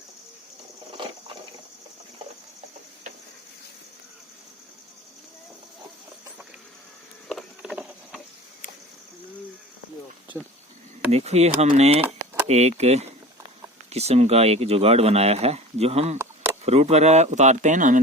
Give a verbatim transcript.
देखो ये हमने एक किस्म का एक जुगाड़ बनाया है। जो हम फ्रूट वगैरह उतारते हैं ना, हमें